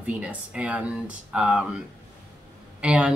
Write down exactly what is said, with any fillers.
Venus, and um, and